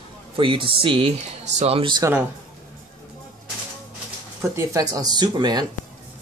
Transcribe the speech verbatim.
for you to see. So I'm just gonna put the effects on Superman.